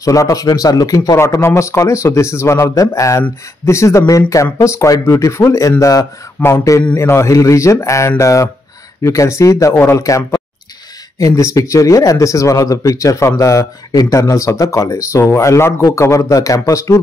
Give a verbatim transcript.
So a lot of students are looking for autonomous college. So this is one of them, and this is the main campus, quite beautiful in the mountain, you know, hill region, and uh, you can see the overall campus in this picture here, and this is one of the picture from the internals of the college. So I'll not go cover the campus tour.